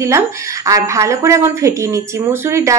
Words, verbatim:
দিলাম আর ভালো করে এখন ফেটিয়ে নিচ্ছি। মুসুরির ডাল